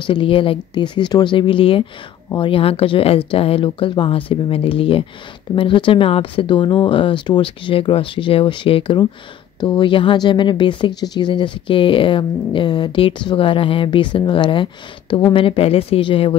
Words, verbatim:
से लिए, लाइक देसी स्टोर से भी लिए और यहाँ का जो एल्टा है लोकल वहाँ से भी मैंने लिए। तो मैंने सोचा मैं आपसे दोनों स्टोर्स की जो है ग्रॉसरी जो है वो शेयर करूँ। तो यहाँ जो है मैंने बेसिक जो चीज़ें जैसे कि डेट्स वगैरह हैं, बेसन वगैरह है, तो वो मैंने पहले से ही जो है वो